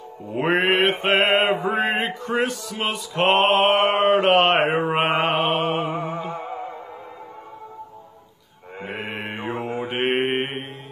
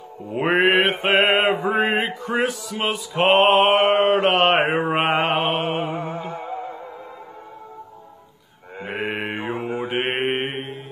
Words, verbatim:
With every Christmas card I round,